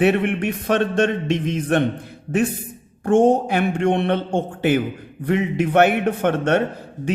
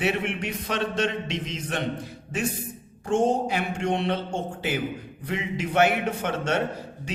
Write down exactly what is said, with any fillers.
there will be further division. This pro-embryonal octave will divide further. The